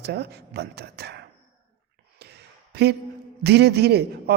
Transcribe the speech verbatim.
बनता था। फिर धीरे धीरे